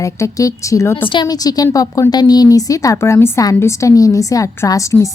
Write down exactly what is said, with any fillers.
আর একটা কেক ছিল। তো আমি চিকেন পপকর্নটা নিয়ে নিছি, তারপর আমি স্যান্ডউইচটা নিয়ে নিছি আর ট্রাস্ট মিস